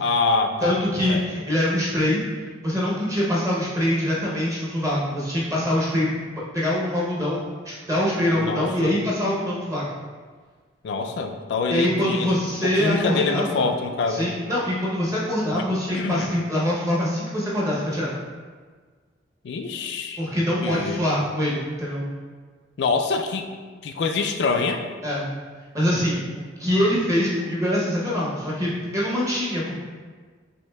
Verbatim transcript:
Ah, tá. Tanto que ele era um spray, você não podia passar o spray diretamente no sovaco, você tinha que passar o spray, pegar um algodão, dar o spray no algodão e aí passar o algodão no sovaco. Nossa, tal ele. E aí quando você. A química dele é muito forte, no caso. Sim, não, e quando você acordava, você tinha que passar, lavar o sovaco assim que você acordasse pra tirar. Ixi. Porque não pode suar com ele, entendeu? Nossa, que, que coisa estranha. É, mas assim, o que ele fez comigo era sensacional, só que eu não mantinha.